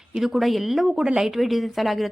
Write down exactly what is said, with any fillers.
ಇದು ಕೂಡ ಎಲ್ಲವೂ ಕೂಡ ಲೈಟ್ ವೇಟ್ ಡಿಸೈನ್ಸ್ ಆಗಿರುತ್ತೆ.